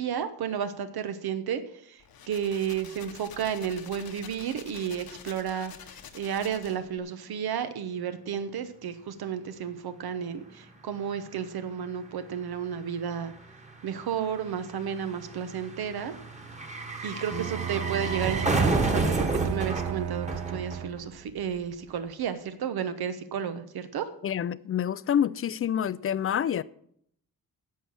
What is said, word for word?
bueno, bastante reciente, que se enfoca en el buen vivir y explora eh, áreas de la filosofía y vertientes que justamente se enfocan en cómo es que el ser humano puede tener una vida mejor, más amena, más placentera. Y creo que eso te puede llegar a interesar porque tú me habías comentado que estudias filosofía, eh, psicología, ¿cierto? Bueno, que eres psicóloga, ¿cierto? Mira, me, me gusta muchísimo el tema y